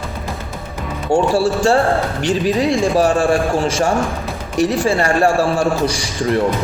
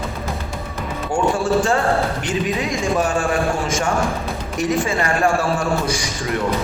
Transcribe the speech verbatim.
Ortalıkta birbiriyle bağırarak konuşan eli fenerli adamları koşuşturuyordu.